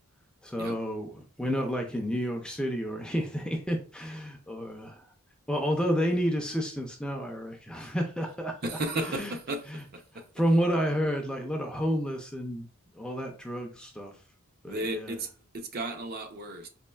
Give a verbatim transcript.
So yep. we're not like in New York City or anything. or uh, well, although they need assistance now, I reckon. From what I heard, like a lot of homeless and all that drug stuff. But, they, yeah. It's it's gotten a lot worse.